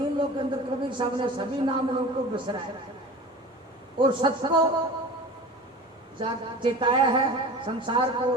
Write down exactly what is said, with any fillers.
इन लोग के अंदर कबीर साहब ने सभी नामों को बिसराया और सच को चेताया है, संसार को